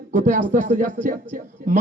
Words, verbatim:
কোথায় আস্তে আস্তে যাচ্ছে?